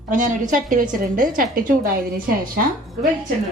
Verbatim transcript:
അപ്പൊ ഞാനൊരു ചട്ടി വെച്ചിട്ടുണ്ട്. ചട്ടി ചൂടായതിനു ശേഷം വെളിച്ചെണ്ണ